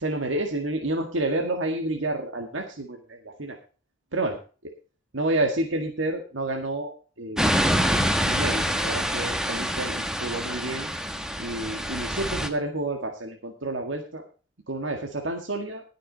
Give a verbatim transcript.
se lo merece. Y yo no quiero verlos ahí brillar al máximo en, en la final. Pero bueno, eh, no voy a decir que el Inter no ganó. Eh, muy bien y, y supo jugar el juego del Barça, le encontró la vuelta y con una defensa tan sólida